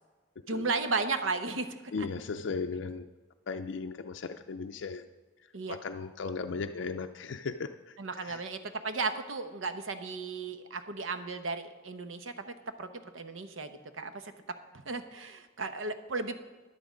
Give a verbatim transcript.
Betul. Jumlahnya banyak lagi gitu kan. Iya, sesuai dengan apa yang diinginkan masyarakat Indonesia ya. Iya. Makan kalau nggak banyak nggak enak. Eee, makan nggak banyak, ya tetep aja aku tuh nggak bisa di aku diambil dari Indonesia, tapi tetep perutnya perut Indonesia gitu Kak, apa sih tetep ka ele lebih